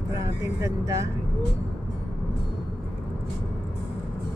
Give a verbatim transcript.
Grabe, ang ganda.